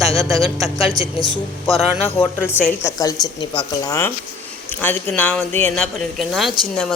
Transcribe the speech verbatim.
தகதகன்னு தக்காளி சட்னி, சூப்பரான hotel style தக்காளி சட்னி பார்க்கலாம். அதுக்கு நான் வந்து என்ன பண்ணியிருக்கேன்னா, சின்ன